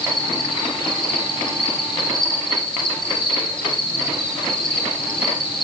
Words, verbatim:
(no speech)